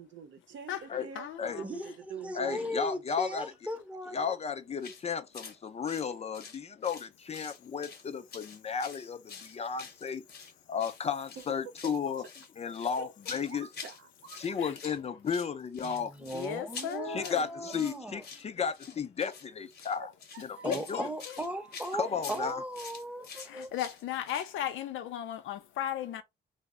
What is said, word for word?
Hey, hey, y'all, y'all gotta, y'all gotta get a Champ some some real love. Do you know that Champ went to the finale of the Beyonce uh, concert tour in Las Vegas? She was in the building, y'all. Yes, sir. She got to see, she she got to see Destiny's Child in a oh, oh, oh, oh, Come on oh. now. Now, actually, I ended up going on, on Friday night.